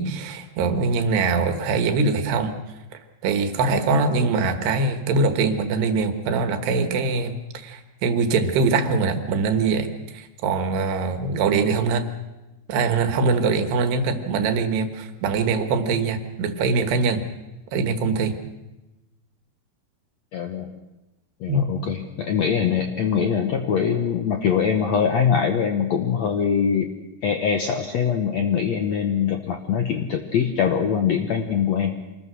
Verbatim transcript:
rồi nguyên nhân nào có thể giải quyết được hay không, thì có thể có đó, nhưng mà cái cái bước đầu tiên mình nên email, cái đó là cái cái cái quy trình, cái quy tắc của mình, mình nên như vậy. Còn uh, gọi điện thì không nên. À, không nên gọi điện, không nên nhắn tin, mình nên email bằng email của công ty nha, đừng phải email cá nhân, email công ty. Dạ rồi. Dạ rồi, ok. Em nghĩ là nè, em nghĩ là chắc với mặc dù em hơi ái ngại với em cũng hơi e, e sợ sếp, nhưng mà em nghĩ em nên gặp mặt nói chuyện trực tiếp, trao đổi quan điểm cá nhân của em.